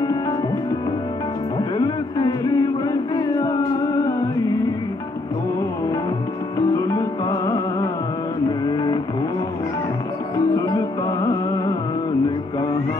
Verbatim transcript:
सुल्तान कहाँ